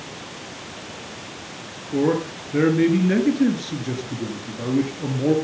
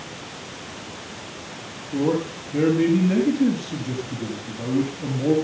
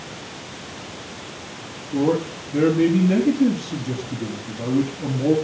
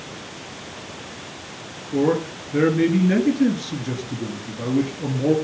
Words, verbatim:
Or there may be negative suggestibility, by which a more